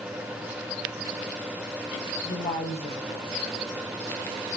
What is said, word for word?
Realizing